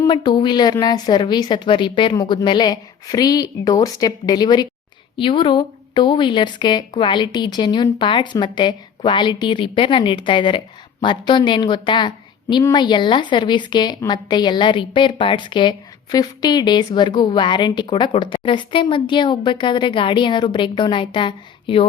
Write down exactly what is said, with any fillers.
ನಿಮ್ಮ two ವೀಲರ್ನ service ಅಥವಾ repair ಮುಗಿದ್ಮೇಲೆ ಫ್ರೀ ಡೋರ್ ಸ್ಟೆಪ್ ಡೆಲಿವರಿ. ಇವರು ಟೂ ವೀಲರ್ಸ್ಗೆ ಕ್ವಾಲಿಟಿ ಜೆನ್ಯೂನ್ ಪಾರ್ಟ್ಸ್ ಮತ್ತು ಕ್ವಾಲಿಟಿ ರಿಪೇರ್ನ ನೀಡ್ತಾ ಇದ್ದಾರೆ. ಮತ್ತೊಂದೇನು ಗೊತ್ತಾ, ನಿಮ್ಮ ಎಲ್ಲ ಸರ್ವಿಸ್ಗೆ ಮತ್ತು ಎಲ್ಲ ರಿಪೇರ್ ಪಾರ್ಟ್ಸ್ಗೆ ಫಿಫ್ಟಿ ಡೇಸ್ವರೆಗೂ ವ್ಯಾರಂಟಿ ಕೂಡ ಕೊಡ್ತಾರೆ. ರಸ್ತೆ ಮಧ್ಯೆ ಹೋಗಬೇಕಾದ್ರೆ ಗಾಡಿ ಏನಾದ್ರು ಬ್ರೇಕ್ ಡೌನ್ ಆಯಿತಾ, ಯೋ